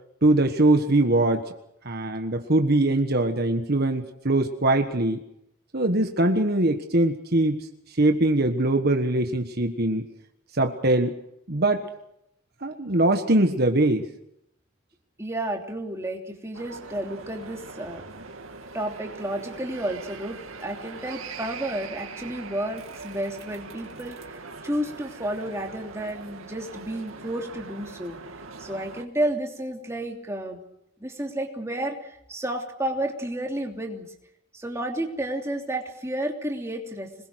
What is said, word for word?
to the shows we watch and the food we enjoy, the influence flows quietly. So this continuous exchange keeps shaping a global relationship in subtle but uh, lasting the ways. Yeah, true. Like if we just uh, look at this uh, topic logically, also, no, I can tell power actually works best when people choose to follow rather than just being forced to do so. So I can tell this is like uh, this is like where soft power clearly wins. So logic tells us that fear creates resistance